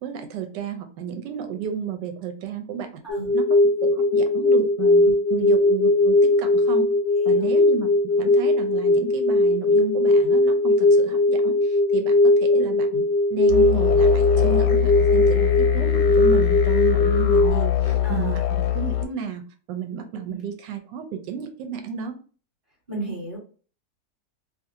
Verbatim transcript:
với lại thời trang hoặc là những cái nội dung mà về thời trang của bạn Ừ. nó có thực sự hấp dẫn được, ờ, người dùng, người người tiếp cận không? Và Hiểu. nếu như mà bạn cảm thấy rằng là những cái bài nội dung của bạn á, nó không thực sự hấp dẫn thì bạn có thể là bạn nên ngồi lại suy ngẫm lại xem thử là cái thế mạnh của mình trong nội dung là gì, mình Ờ. mạnh ở cái mảng nào và mình bắt đầu mình đi khai phá từ chính những cái mảng đó. Mình hiểu.